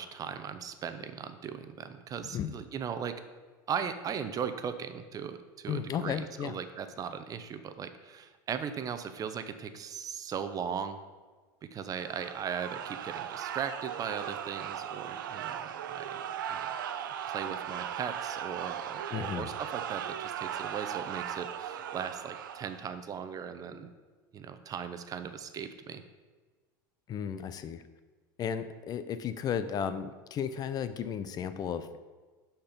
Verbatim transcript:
time I'm spending on doing them because Mm. you know, like I I enjoy cooking to to a Mm, degree, okay, so yeah. like that's not an issue. But like everything else, it feels like it takes so long because I I, I either keep getting distracted by other things or you know I you know play with my pets or or, or Mhm. stuff like that that just takes it away. So it makes it last like ten times longer, and then you know time has kind of escaped me. Mm, I see. And I if you could, um, can you kinda give me an example of